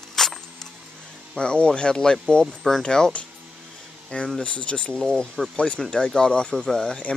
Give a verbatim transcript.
My old headlight bulb burnt out, and this is just a little replacement that I got off of uh, Amazon.